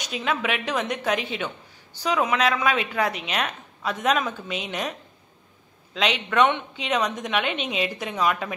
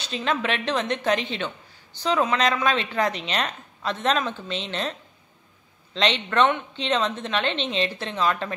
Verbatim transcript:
வச்சிட்டிங்கன்னா பிரெட் வந்து கருகிடும். ஸோ ரொம்ப நேரம்லாம் விட்டுறாதீங்க. அதுதான் நமக்கு மெயின். லைட் ப்ரௌன் கீழே வந்ததுனாலே நீங்கள் எடுத்துருங்க ஆட்டோமேட்டிக்.